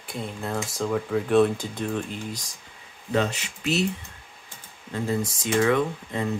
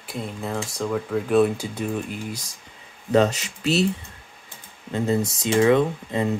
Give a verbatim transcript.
Okay, now so what we're going to do is dash p and then zero and